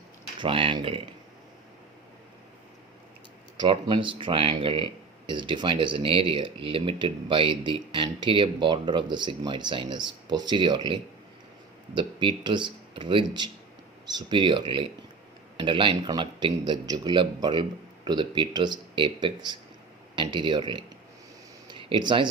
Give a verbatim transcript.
triangle. Trotman's triangle is defined as an area limited by the anterior border of the sigmoid sinus posteriorly, the petrous ridge superiorly, and a line connecting the jugular bulb to the petrous apex anteriorly. Its size